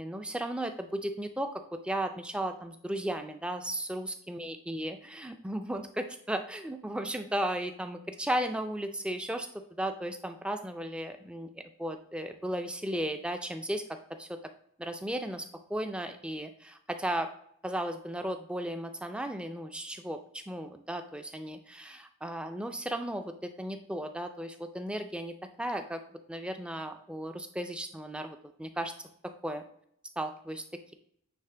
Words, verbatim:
Но всё равно это будет не то, как вот я отмечала там с друзьями, да, с русскими, и вот как-то, в общем-то, и там и кричали на улице, и еще что-то, да, то есть там праздновали, м, э, вот, э, было веселее, да, чем здесь как-то всё так размеренно, спокойно. И хотя, казалось бы, народ более эмоциональный, ну, с чего, почему, да, то есть они, а, но всё равно вот это не то, да, то есть вот энергия не такая, как вот, наверно, у русскоязычного народа. Вот мне кажется, вот такое, сталкиваюсь с таки